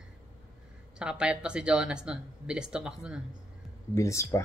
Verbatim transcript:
Tsaka payat pa si Jonas nun. Bilis tumakbo nun. Bilis pa.